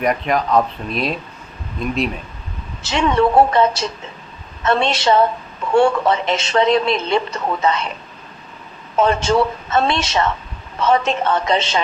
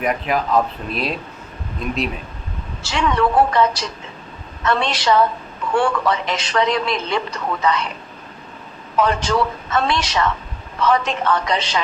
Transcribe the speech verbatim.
व्याख्या आप सुनिए हिंदी में। जिन लोगों का चित्त हमेशा भोग और ऐश्वर्य में लिप्त होता है और जो हमेशा भौतिक आकर्षण